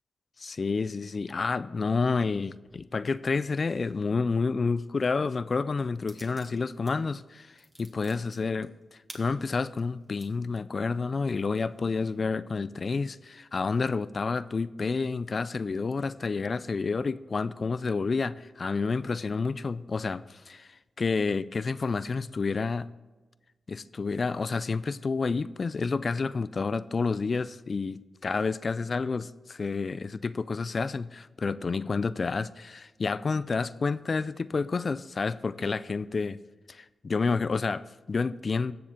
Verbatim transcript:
Sí, sí, sí. Ah, no, el, el Packet tres era eh, muy, muy, muy curado. Me acuerdo cuando me introdujeron así los comandos y podías hacer. Primero empezabas con un ping, me acuerdo, ¿no? Y luego ya podías ver con el trace a dónde rebotaba tu I P en cada servidor hasta llegar al servidor y cuánto, cómo se devolvía. A mí me impresionó mucho. O sea, que, que esa información estuviera, estuviera, o sea, siempre estuvo ahí, pues es lo que hace la computadora todos los días y cada vez que haces algo, se, ese tipo de cosas se hacen, pero tú ni cuenta te das. Ya cuando te das cuenta de ese tipo de cosas, sabes por qué la gente, yo me imagino, o sea, yo entiendo.